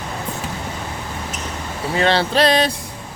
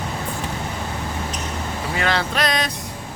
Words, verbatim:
Tumira ng tres.